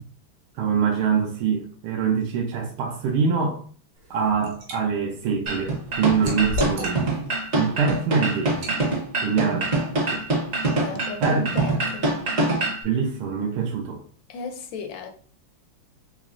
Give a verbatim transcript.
Stavo immaginando, sì, ero indeciso, cioè spazzolino ha, ha le setole, quindi non, non so cos'è. Il pettine è verde, quindi era Sarebbe un bello, pettine. bellissimo, non mi è piaciuto. Eh sì, eh.